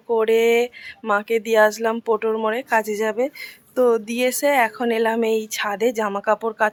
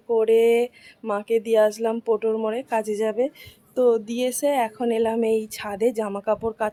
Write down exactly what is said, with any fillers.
করে মাকে দিয়ে আসলাম পোটোর মোড়ে, কাজে যাবে তো দিয়েছে। এখন এলাম এই ছাদে জামা কাপড় কাচ